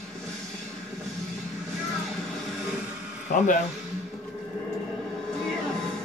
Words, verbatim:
Calm down.